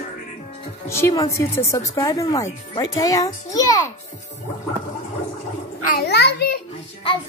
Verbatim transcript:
She wants you to subscribe and like. Right, Taya? Yes. I love it. I